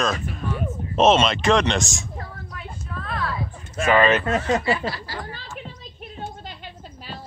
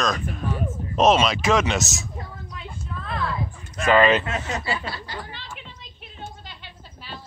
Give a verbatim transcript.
Oh my goodness. Killing my shot. Sorry. We're not gonna like hit it over the head with a mallet.